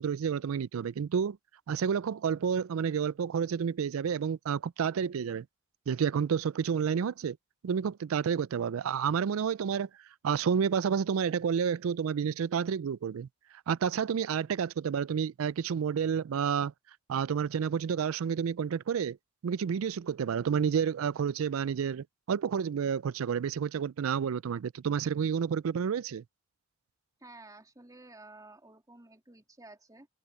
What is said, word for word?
রয়েছে যেগুলো তোমাকে নিতে হবে, কিন্তু আহ, সেগুলো খুব অল্প মানে কি অল্প খরচে তুমি পেয়ে যাবে এবং আহ, খুব তাড়াতাড়ি পেয়ে যাবে। যেহেতু এখন তো সবকিছু অনলাইনে হচ্ছে, তুমি খুব তাড়াতাড়ি করতে পারবে। আ- আমার মনে হয় তোমার আহ, শ্রমের পাশাপাশি তোমার এটা করলেও একটু তোমার বিজনেসটা তাড়াতাড়ি গ্রো করবে। আর তাছাড়া তুমি আরেকটা কাজ করতে পারো, তুমি আহ, কিছু মডেল বা আহ, তোমার চেনা পরিচিত কারোর সঙ্গে তুমি কন্ট্যাক্ট করে তুমি কিছু ভিডিও শুট করতে পারো তোমার নিজের আহ, খরচে বা নিজের অল্প খরচ আহ, খরচা করে, বেশি খরচা করতে না বলবো তোমাকে। তো তোমার সেরকম কি কোনো পরিকল্পনা রয়েছে? হ্যাঁ আসলে আহ ওরকম একটু ইচ্ছে আছে।